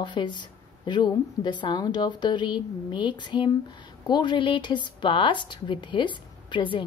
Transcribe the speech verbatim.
of his room, the sound of the rain makes him correlate his past with his present.